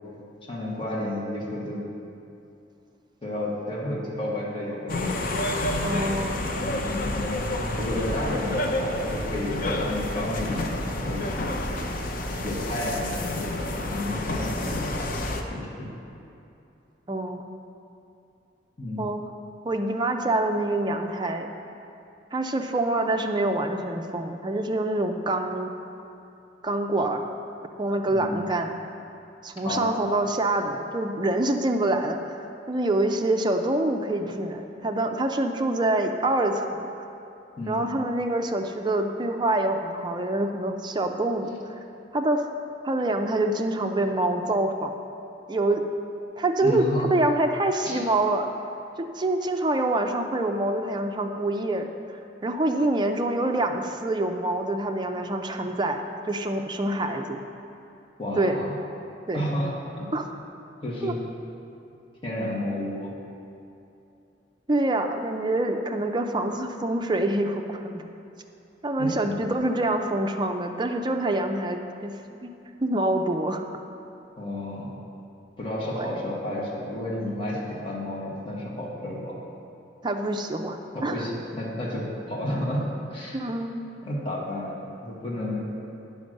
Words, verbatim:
上年过完年衣服都都要都要包完再用。如果大人的话，可以帮帮你点菜。哦，哦，我姨妈家的那个阳台，它是封了，但是没有完全封，它就是用那种钢钢管封了个栏杆，从上封到下的，就人是进不来的，但是有一些小动物可以进来。它当它是住在二层，然后他们那个小区的绿化也很好，也有很多小动物。它的它的阳台就经常被猫造访，有它真的它的阳台太吸猫了，就经经常有晚上会有猫在它阳台上过夜，然后一年中有两次有猫在它的阳台上产崽，就生生孩子。对对，就是天然猫窝。对呀、啊，感觉可能跟房子风水也有关。他们小区都是这样封窗的，但是就它阳台猫多。哦，不知道是好事还是坏事。如果你妈喜欢猫，算是好事吧？他不喜欢。他不喜，那那就不好了。嗯。那咋办？你不能。